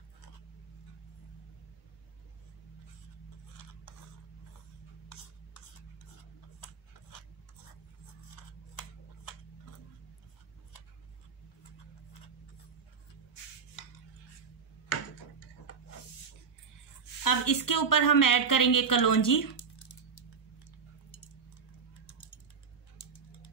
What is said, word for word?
अब इसके ऊपर हम ऐड करेंगे कलौंजी।